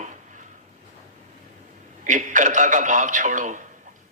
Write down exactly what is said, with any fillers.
ये कर्ता का भाव छोड़ो,